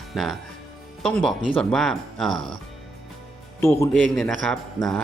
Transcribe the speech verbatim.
นะต้องบอกนี้ก่อนว่าตัวคุณเองเนี่ยนะครับนะ